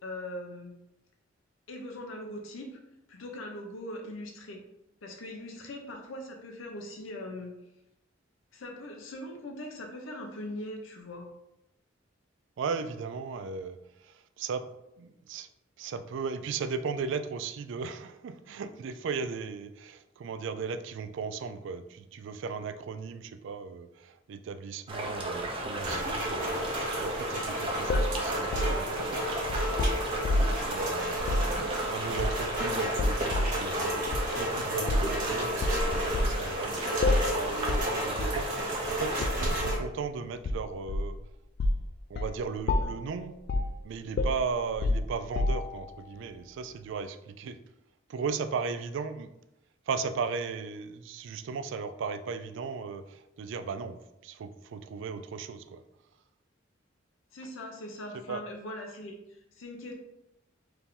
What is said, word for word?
euh, aient besoin d'un logotype plutôt qu'un logo illustré. Parce que illustré, parfois, ça peut faire aussi... Euh, ça peut, selon le contexte, ça peut faire un peu niais, tu vois. Ouais, évidemment. euh, ça, ça peut. Et puis ça dépend des lettres aussi. De... Des fois, il y a des, comment dire, des lettres qui vont pas ensemble, quoi. Tu, tu veux faire un acronyme, je sais pas, euh, l'établissement euh, pharmaceutique. euh, Après, t'as des lettres qui sont un mot d'entreprise, alors tu veux faire quelque chose de très plus grand que la lettre. En fait, ils sont contents de mettre leur, euh, on va dire le, le nom, mais il n'est pas, il est pas vendeur, quoi, entre guillemets. Et ça, c'est dur à expliquer. Pour eux, ça paraît évident. Enfin, ça paraît, justement, ça leur paraît pas évident euh, de dire, bah non, faut, faut trouver autre chose, quoi. C'est ça, c'est ça. Je sais Enfin, pas. euh, voilà, c'est c'est une, que-